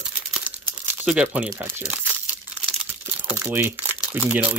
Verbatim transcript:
Still got plenty of packs here. Hopefully we can get at least